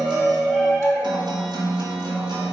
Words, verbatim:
(no speech)